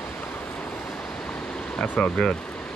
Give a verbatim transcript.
That felt good.